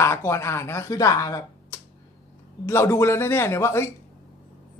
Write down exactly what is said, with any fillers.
ด่าก่อนอ่านนะคะคือด่าแบบเราดูแล้วแน่ๆเนี่ยว่าเอ้ย